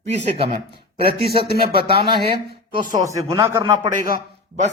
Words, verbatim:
P से कम है। प्रतिशत में बताना है तो सौ से गुना करना पड़ेगा। बस